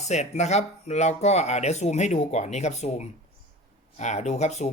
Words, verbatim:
เสร็จนะครับเราก็อ่าเดี๋ยวซูมให้ดูก่อนนี่ครับซูมอ่าดูครับซูม